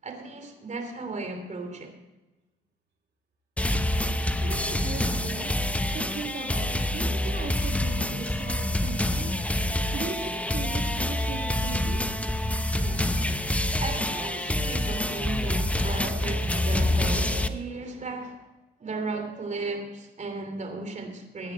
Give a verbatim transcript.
At least that's how I approach it. Speaking of hobbies, you can also do besides reading. Do you have favorite activities to do? I started skiing again this uh, this uh, few years back. The rock cliffs and the ocean spray